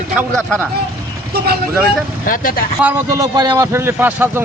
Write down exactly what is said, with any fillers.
ঠাকুরগাঁ থানা, বুঝা পেরেছেন? আমার মতো লোক পাই আমার ফ্যামিলি পাঁচ সাতজন